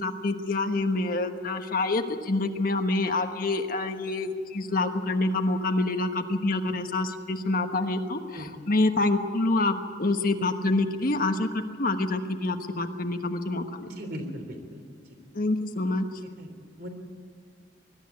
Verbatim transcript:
आपने दिया है मैं अ, शायद ज़िंदगी में हमें आगे अ, ये चीज़ लागू करने का मौका मिलेगा कभी भी अगर ऐसा सिचुएशन आता है तो। हुँ। मैं थैंकफुल हूँ आपसे बात करने के लिए। आशा करती हूँ आगे जाके भी आपसे बात करने का मुझे मौका जी, मिले। बिल्कुल, बिल्कुल। जी, thank you so much. Ji, thank मुझ